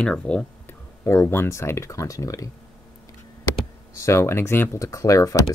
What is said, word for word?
interval or one-sided continuity. So an example to clarify this